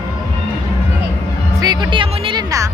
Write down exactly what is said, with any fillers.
ശ്രീകുട്ടിയാ മുന്നിലുണ്ടാ?